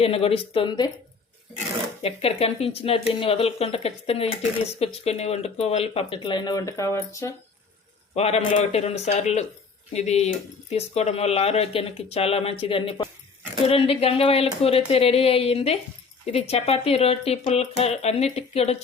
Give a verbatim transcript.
ఎనగొడిస్తుంది. ఎక్కడ కనిపించినా దీన్ని వదలకుండా ఖచ్చితంగా ఇంటికి తీసుకొచ్చుకొని వండుకోవాలి. పప్పెట్లో అయినా వండుకోవచ్చు. వారంలో ఒకటి రెండు సార్లు ఇది తీసుకోవడం వల్ల ఆరోగ్యానికి చాలా మంచిది. అన్ని చూడండి, గంగవాయల కూర అయితే రెడీ అయ్యింది. ఇది చపాతీ, రోటీ, పుల్క అన్నిటికి కూడా